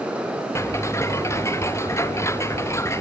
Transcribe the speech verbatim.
(no speech)